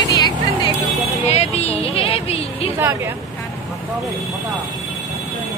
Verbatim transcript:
Reaction देखो, heavy heavy आ गया।